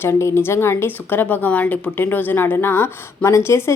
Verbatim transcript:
చండి నిజంగా అండి శుక్ర భగవానుడి పుట్టినరోజు నాడున మనం చేసే